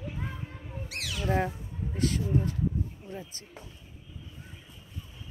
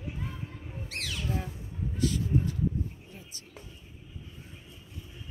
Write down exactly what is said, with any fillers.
ওরা বেশ সুন্দর ঘোরাচ্ছে।